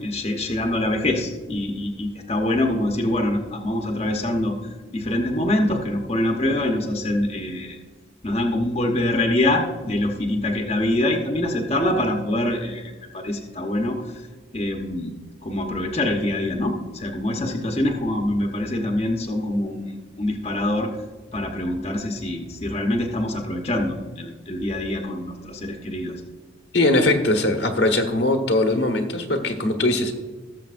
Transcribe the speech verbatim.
llegando a la vejez. Y, y, y está bueno como decir, bueno, vamos atravesando diferentes momentos que nos ponen a prueba y nos hacen, eh, nos dan como un golpe de realidad de lo finita que es la vida, y también aceptarla para poder, eh, me parece, está bueno, eh, como aprovechar el día a día, ¿no? O sea, como esas situaciones como me parece que también son como un, un disparador para preguntarse si, si realmente estamos aprovechando el, el día a día con nuestros seres queridos. Sí, en efecto, es aprovechar como todos los momentos, porque como tú dices,